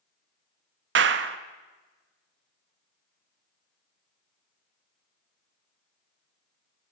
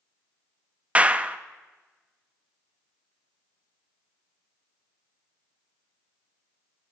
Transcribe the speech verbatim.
(no speech)